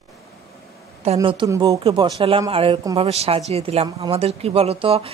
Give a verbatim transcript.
তার নতুন বউকে বসালাম আর এরকমভাবে সাজিয়ে দিলাম। আমাদের কি বলতো